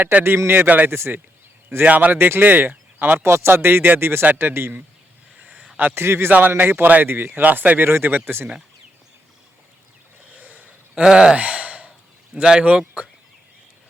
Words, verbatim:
একটা ডিম নিয়ে বেড়াইতেছে যে আমার দেখলে আমার পশ্চাৎ দিয়ে দিয়ে দিবে চারটা ডিম, আর থ্রি পিস আমার নাকি পরাই দিবে, রাস্তায় বের হইতে পারতেছি না। যাই হোক,